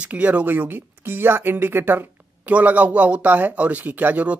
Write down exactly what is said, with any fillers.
clear हो गई होगी कि यह इंडिकेटर क्यों लगा हुआ होता है और इसकी क्या जरूरत